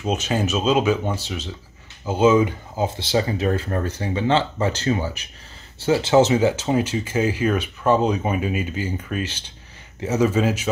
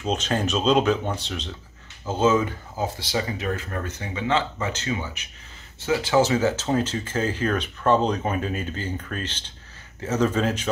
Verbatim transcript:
will change a little bit once there's a, a load off the secondary from everything, but not by too much. So that tells me that twenty-two K here is probably going to need to be increased. The other vintage